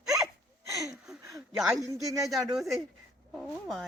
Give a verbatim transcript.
ใหญ่จริงๆเลยจ้ะดูสิโอ้ my